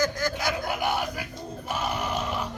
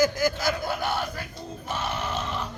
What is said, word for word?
Karbola se kupa.